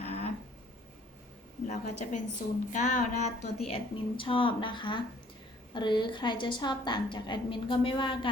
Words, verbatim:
นะคะเราก็จะเป็นศูนย์เก้านะคะตัวที่แอดมินชอบนะคะหรือใครจะชอบต่างจากแอดมินก็ไม่ว่ากัน